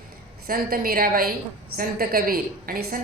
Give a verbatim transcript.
संत मीराबाई, संत कबीर आणि संत